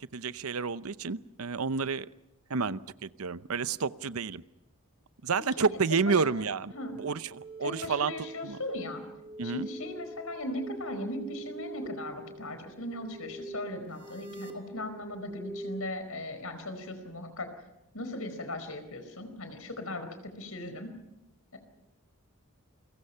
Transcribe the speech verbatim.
tüketilecek şeyler olduğu için e, onları hemen tüketiyorum. Öyle stokçu değilim. Zaten çok da yemiyorum ya. Oruç oruç falan tutmuyor. Ya. Şimdi şey mesela ya ne kadar yemek pişirmeye ne kadar vakit harcıyorsun? Hani alışverişi söyledin haftada iki. Yani o planlamada gün içinde e, yani çalışıyorsun muhakkak. Nasıl mesela şey yapıyorsun? Hani şu kadar vakitte pişiririm.